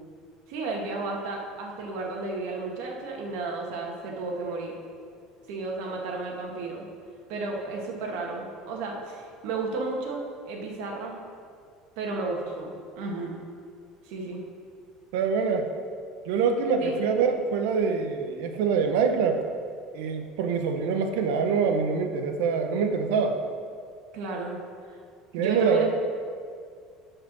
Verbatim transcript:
Sí, él viajó hasta, hasta el lugar donde vivía la muchacha y nada, o sea, se tuvo que morir. Sí, o sea, mataron al vampiro. Pero es súper raro. O sea, me gustó mucho, es bizarra, pero me gustó. Uh-huh. Sí, sí. Pero bueno, yo la última que fui a ver fue la de, esta la de Minecraft. Y por mi sobrino más que nada, no, a mí no me interesa, no me interesaba. Claro. Yo también,